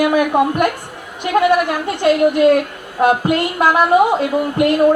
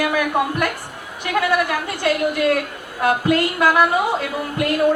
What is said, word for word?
complex, সেখানে তারা জানতে চাইলো যে প্লেন বানানো এবং প্লেন